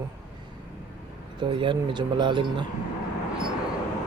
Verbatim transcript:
Ito yan, medyo malalim na.